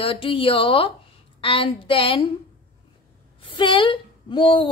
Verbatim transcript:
to here, and then fill more